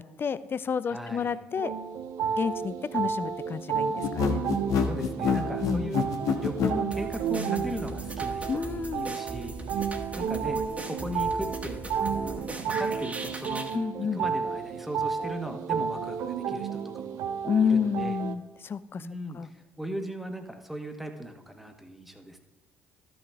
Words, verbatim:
て、で想像してもらって、はい、現地に行って楽しむって感じがいいんですかね。そうですね。なんかそういう旅行の計画を立てるのが好きな人もいるし、なんかね、ここに行くって分かってると、その行くまでの間に想像してるのでもワクワクができる人とかもいるので、うん、そっかそっか、うん、ご友人はなんかそういうタイプなのかなという印象です。